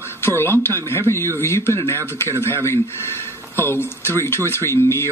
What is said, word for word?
For a long time, haven't you, you've been an advocate of having, oh, three, two or three meals